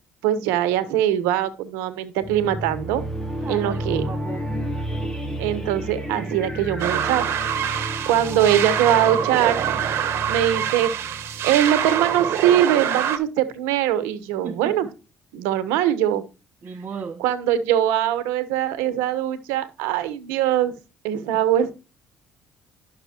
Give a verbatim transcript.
pues ya, ya se iba nuevamente aclimatando en lo Ay, por que favor. entonces así era que yo me duchaba. Cuando ella se va a duchar, me dice, "Eh, la terma no sirve, vamos usted primero". Y yo, bueno, normal, yo. Ni modo. Cuando yo abro esa, esa ducha, ay Dios, esa agua es